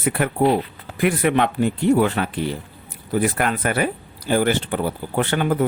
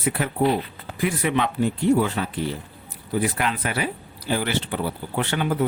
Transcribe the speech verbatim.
शिखर को फिर से मापने की घोषणा की है? तो जिसका आंसर है एवरेस्ट पर्वत को। क्वेश्चन नंबर दो